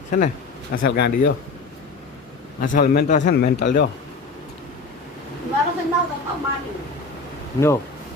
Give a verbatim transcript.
છે ને અસલ ગાંડી જો અસલ મેન્ટલ છે ને મેન્ટલ જો જો